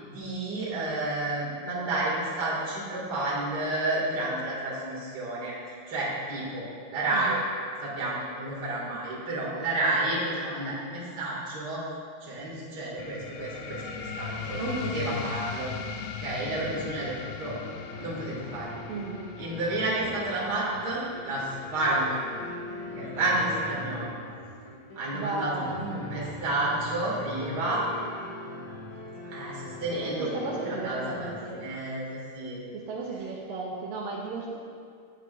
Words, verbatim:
di, ehm, mandare messaggi profile durante la trasmissione. Cioè, tipo, la Mh. RAI, sappiamo non lo farà mai, però la RAI poteva mandare un messaggio dicendo: "Succede questo, questo, questo e quest'altro." Non poteva farlo, okay, l'Eurovision gli ha detto: "Bro, non potete farlo." Mh. Indovina che è stata la FAT? La Spagna. Grandi spagnoli. Hanno mandato Dai. un messaggio prima eh, sostenendo Questa cosa è comunque la piazza divertente. palestinese, sì. Questa cosa è divertente. No, ma è diverten